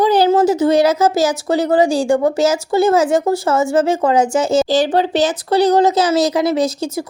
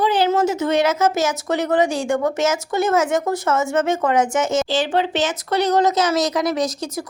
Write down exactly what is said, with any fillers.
और एर मध्य धुए रखा पेঁয়াজকলিগুলো দিয়ে দেবো। পেঁয়াজকলি ভাজা खूब सहजभाবে करा যায়। एरपर पेঁয়াজকলিগুলোকে আমি এখানে বেশ কিছু